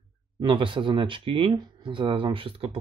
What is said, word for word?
nowe sadzoneczki. Zaraz wam wszystko pokażę.